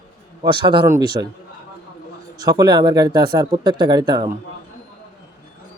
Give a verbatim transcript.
অসাধারণ বিষয়। সকলে আমের গাড়িতে আছে আর প্রত্যেকটা গাড়িতে আম।